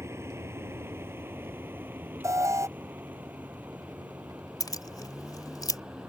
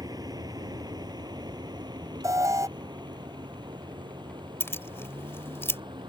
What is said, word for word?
(no speech)